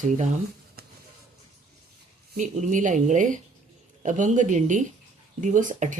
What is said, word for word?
श्रीराम. मी उर्मिला इंगळे. अभंग दिंडी दिवस अठरा.